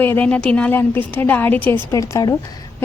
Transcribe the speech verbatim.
ఏదైనా తినాలి అనిపిస్తే డాడీ చేసి పెడతాడు.